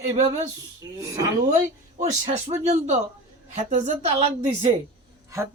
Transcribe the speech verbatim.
এইভাবে চালু হই ও শেষ পর্যন্ত হাতে যে তালাক দিছে